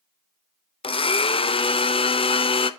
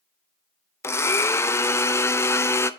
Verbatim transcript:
(no speech)